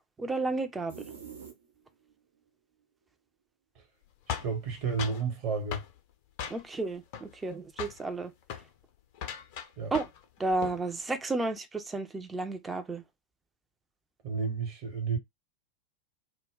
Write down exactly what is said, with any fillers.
oder lange Gabel? Ich glaube, ich stelle eine Umfrage. Okay, okay, du kriegst alle. Ja. Oh, da war sechsundneunzig Prozent für die lange Gabel. Dann nehme ich äh, die